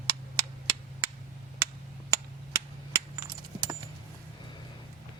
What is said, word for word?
(no speech)